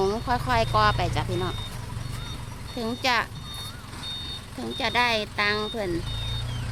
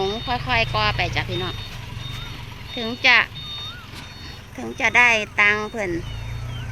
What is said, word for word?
ค่อยๆก่อไปจ้ะพี่น้องถึงจะถึงจะได้ตังค์เพิ่น